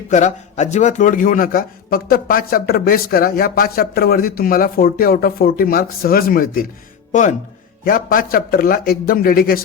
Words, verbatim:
करा, अजिबात लोड घेऊ नका. फक्त पाच चॅप्टर बेस करा. या पाच चॅप्टर वरती तुम्हाला forty out of forty marks सहज मिळतील. पण या पाच चॅप्टरला एकदम डेडिकेशन